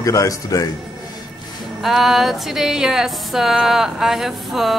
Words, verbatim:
organized today? Uh, today, yes, uh, I have uh,